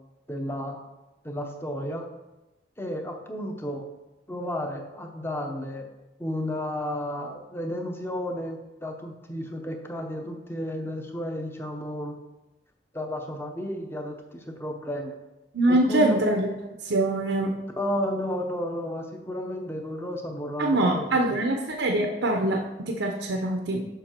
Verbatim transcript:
della, della storia è appunto provare a darle una redenzione da tutti i suoi peccati, da tutte le sue, diciamo, dalla sua famiglia, da tutti i suoi problemi. Non c'è traduzione. No, no, no, no, ma sicuramente con Rosa vorrà... Ah no, allora la serie parla di carcerati.